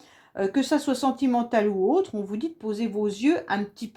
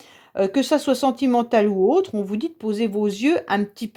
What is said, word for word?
euh, que ça soit sentimental ou autre, on vous dit de poser vos yeux un petit